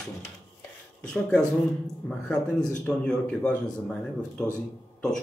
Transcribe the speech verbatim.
Защо казвам Манхатън и защо Ню Йорк е важен за мен в този